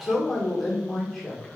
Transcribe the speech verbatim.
So I will end my chapter.